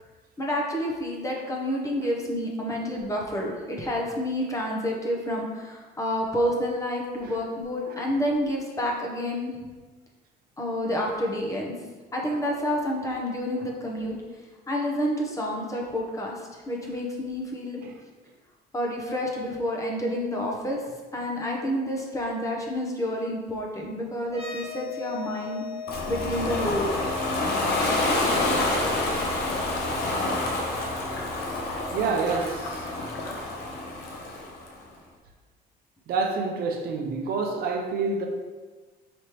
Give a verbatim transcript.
But I actually feel that commuting gives me a mental buffer. It helps me transit from uh, personal life to work mode and then gives back again uh, the after day ends. I think that's how sometimes during the commute I listen to songs or podcasts, which makes me feel uh, refreshed before entering the office. And I think this transaction is really important because it resets your mind between the roles. Yeah, yes, that's interesting because I feel the